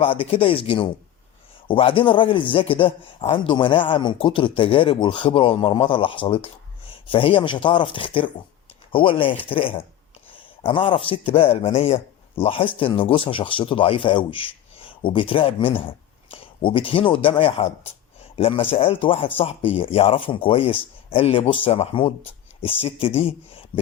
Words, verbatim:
بعد كده يسجنوه. وبعدين الراجل الذكي ده عنده مناعة من كتر التجارب والخبرة والمرمطة اللي حصلت له، فهي مش هتعرف تخترقه، هو اللي هيخترقها. انا اعرف ست بقى ألمانية لاحظت ان جوزها شخصيته ضعيفة قوي وبيترعب منها وبتهينه قدام اي حد. لما سألت واحد صاحبي يعرفهم كويس قال لي بص يا محمود، الست دي